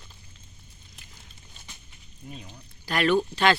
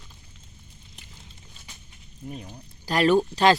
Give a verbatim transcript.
เหนียวถ้ารู้ถ้า